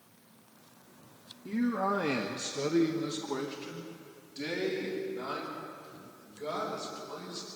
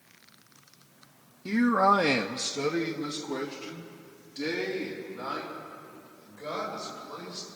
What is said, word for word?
Here I am studying this question day and night. God has placed